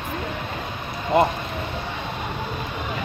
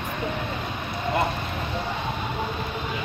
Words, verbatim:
Ó.